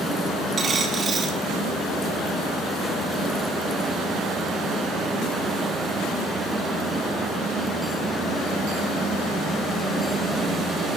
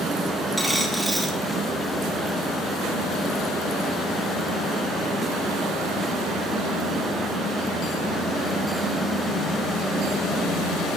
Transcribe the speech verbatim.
(no speech)